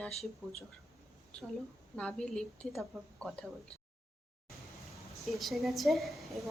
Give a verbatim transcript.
আসি পুজোর। চলো নাবি লিফট দিই, তারপর কথা বলছি। এসে গেছে, এবার